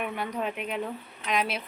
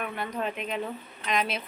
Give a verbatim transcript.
উনান ধরাতে গেল আর আমি